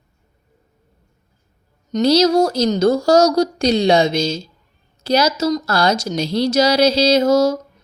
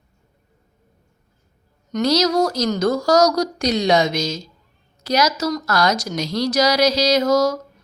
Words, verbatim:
ನೀವು ಇಂದು ಹೋಗುತ್ತಿಲ್ಲವೇ? ಕ್ಯಾ ತುಮ್ ಆಜ್ ನಹೀ ಜಾ ರಹೇ ಹೋ?